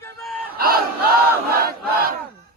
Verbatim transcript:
আল্লাহু আকবার।